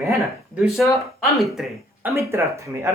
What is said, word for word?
है ना। दूसरा अमित्र, अमित्र अर्थ में